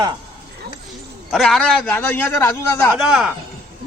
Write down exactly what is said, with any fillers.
अरे अरे दादा અહીંયા છે રાજુ દાદા દાદા